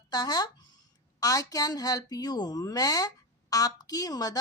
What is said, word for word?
सकता है। I can help you, मैं आपकी मदद